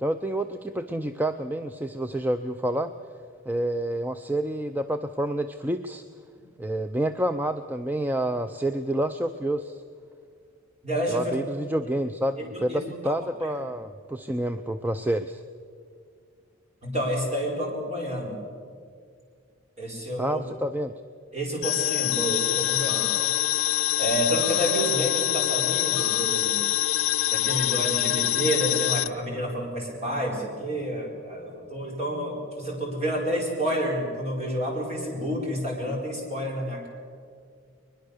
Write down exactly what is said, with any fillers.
Então eu tenho outro aqui para te indicar também, não sei se você já viu falar, é uma série da plataforma Netflix, é bem aclamado também, a série The Last of Us, lá daí dos videogames, sabe? Foi adaptada para o cinema, para séries. Então, esse daí eu tô acompanhando. Esse eu ah, tô... você tá vendo? Esse eu tô assistindo, esse eu tô acompanhando. É, tanto que até vi os memes que tá saindo, daquele do L G B T, a menina falando que vai ser pai, não sei o quê. Então, tipo, eu tô vendo até spoiler quando eu vejo lá pro Facebook, o Instagram, tem spoiler na minha cara.